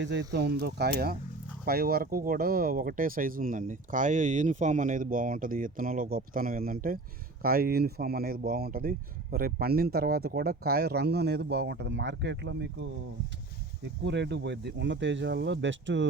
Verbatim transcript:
Size అయితే ఉందో కాయ పై వరకు కూడా ఒకటే సైజు ఉందండి. కాయ యూనిఫామ్ అనేది బాగుంటుంది. విత్తనంలో గొప్పతనం ఏంటంటే కాయ యూనిఫామ్ అనేది బాగుంటుంది. రేపు పండిన తర్వాత కూడా కాయ రంగు అనేది బాగుంటుంది. మార్కెట్లో మీకు ఎక్కువ రేటు పోయిద్ది. ఉన్న తేజాల్లో బెస్ట్